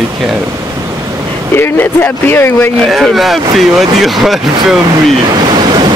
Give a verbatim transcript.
You can't. You're not happy or were you I kidding? I'm happy. What do you want to film me?